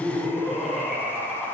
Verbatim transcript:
(no speech)